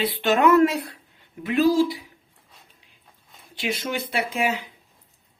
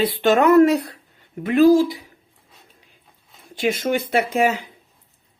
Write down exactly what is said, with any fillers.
ресторанних блюд чи щось таке.